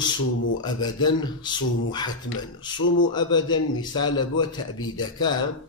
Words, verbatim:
صوموا أبدا صوموا حتما. صوموا أبدا مثال بو تأبيدك